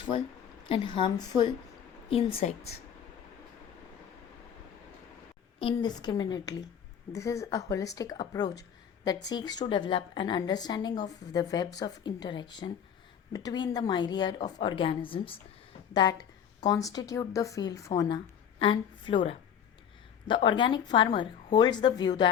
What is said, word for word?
and harmful insects indiscriminately. This is a holistic approach that seeks to develop an understanding of the webs of interaction between the myriad of organisms that constitute the field fauna and flora. The organic farmer holds the view that